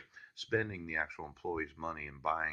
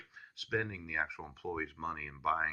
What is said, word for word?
spending the actual employees' money and buying